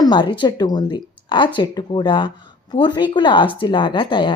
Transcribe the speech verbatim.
మర్రి చెట్టు ఉంది. ఆ చెట్టు కూడా పూర్వీకుల ఆస్తిలాగా తయారు